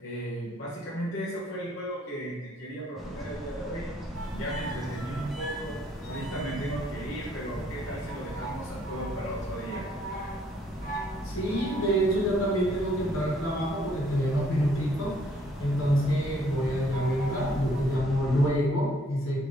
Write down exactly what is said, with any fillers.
Eh, básicamente eso fue el juego que te quería proponer el día de hoy. Ya me entretení un poco, ahorita me tengo que ir, pero ¿qué tal si lo dejamos al juego para otro día? Sí, de hecho yo también tengo que entrar al trabajo porque tenía unos minutitos, entonces voy a llamar luego y seguimos.